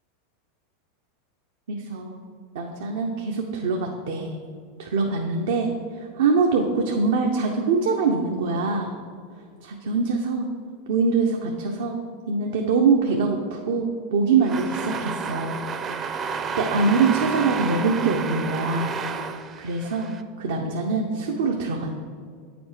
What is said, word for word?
그래서 남자는 계속 둘러봤대. 둘러봤는데 아무도 없고 정말 자기 혼자만 있는 거야. 자기 혼자서 무인도에서 갇혀서 있는데 너무 배가 고프고 목이 마르기 시작했어. 근데 아무리 찾아봐도 먹을 게 없는 거야. 그래서 그 남자는 숲으로 들어갔다.